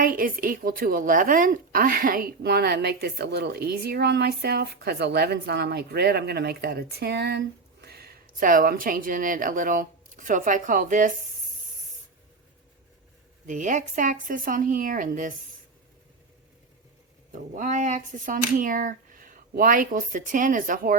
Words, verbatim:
is equal to eleven. I want to make this a little easier on myself because eleven's not on my grid. I'm going to make that a ten. So I'm changing it a little. So if I call this the x-axis on here and this the y-axis on here, y equals to ten is a horizontal.